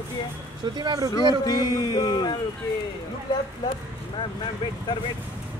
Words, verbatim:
श्रुति ma'am रुकिए रुकिए ma'am रुकिए left left ma'am ma'am wait sir wait